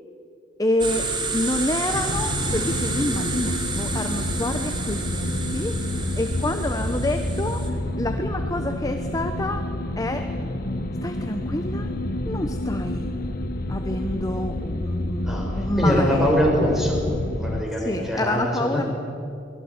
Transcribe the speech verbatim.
e non erano quelli che io immaginavo, erano sguardi accoglienti, e quando me l'hanno detto la prima cosa che è stata è: stai tranquilla, non stai avendo un... Ah, quindi era una paura addosso, praticamente. Sì, era una paura